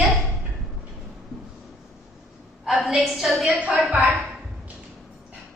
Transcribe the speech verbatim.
अब नेक्स्ट चलते हैं थर्ड पार्ट।